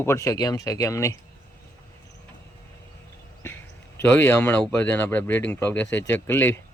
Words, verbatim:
પડશે કેમ છે કેમ નહીં જોઈએ. હમણાં ઉપર જઈને આપણે બ્રીડિંગ પ્રોગ્રેસ ચેક કરી લેવી.